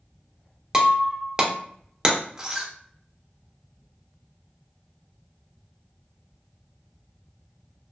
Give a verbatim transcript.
(no speech)